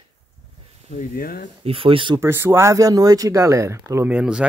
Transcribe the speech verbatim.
E foi super suave a noite, galera. Pelo menos